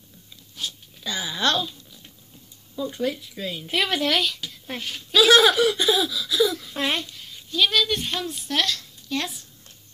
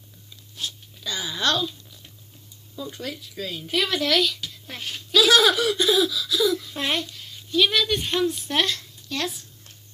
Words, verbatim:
The hell? Looks a bit strange. Here we go. Right. Right. You know this hamster? Yes.